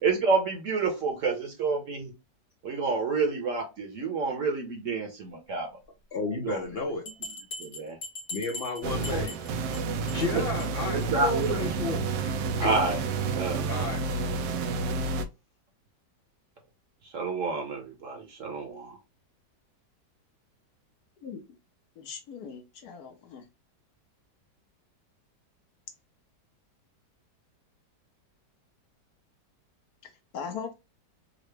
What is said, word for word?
It's going to be beautiful because it's going to be, we're going to really rock this. You're going to really be dancing, Macabre. Oh, you better know it. Man. Me and my one man. Yeah, all right. All right. Uh, all right. Shalom, everybody. Shalom. Shalom. Bottle?